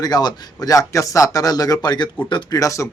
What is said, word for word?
गावात म्हणजे अख्ख्या सातारा नगरपालिकेत कुठंच क्रीडा